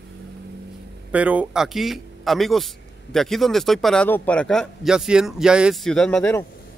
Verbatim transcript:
Pero aquí, amigos, de aquí donde estoy parado para acá, ya, cien, ya es Ciudad Madero.